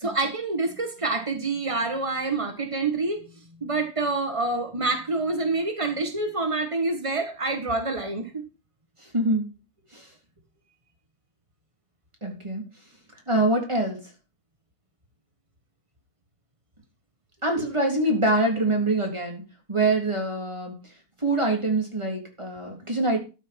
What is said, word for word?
So I can discuss strategy, R O I, market entry, but uh, uh, macros and maybe conditional formatting is where I draw the line. Okay. Uh, what else? I'm surprisingly bad at remembering again where uh, food items like uh, kitchen items